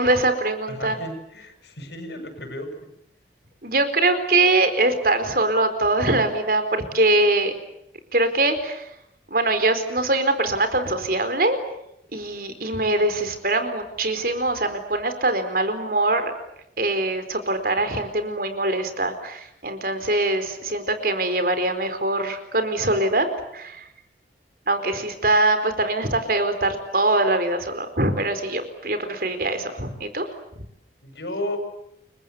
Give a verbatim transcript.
de esa pregunta. Sí, es lo que veo. Yo creo que estar solo toda la vida, porque creo que, bueno, yo s- no soy una persona tan sociable y, y me desespera muchísimo, o sea, me pone hasta de mal humor eh, soportar a gente muy molesta. Entonces, siento que me llevaría mejor con mi soledad, aunque sí está, pues también está feo estar toda la vida solo, pero sí, yo, yo preferiría eso. ¿Y tú? Yo